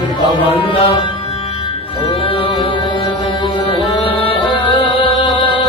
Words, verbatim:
तमन्ना।